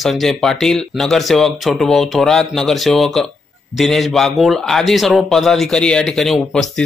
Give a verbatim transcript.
संजय पाटील, नगरसेवक छोटूभाऊ थोरात, नगरसेवक दिनेश बागुल आदी सर्व पदाधिकारी या ठिकाणी उपस्थित